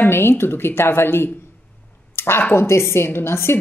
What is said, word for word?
do que estava ali acontecendo na cidade.